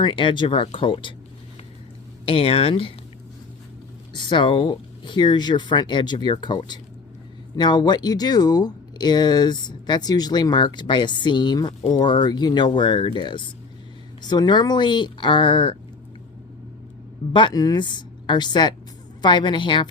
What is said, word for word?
edge of our coat. And so here's your front edge of your coat. Now what you do is, that's usually marked by a seam, or you know where it is. So normally our buttons are set five and a half